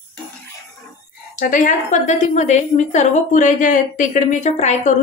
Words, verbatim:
आता ह्याच पद्धतीमध्ये मी सर्व पुऱ्या ज्या आहेत ते इकडे मी याच्या फ्राय करून